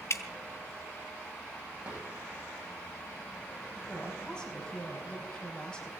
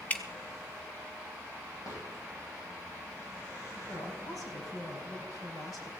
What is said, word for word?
Oh, I possibly feel a little curiosity.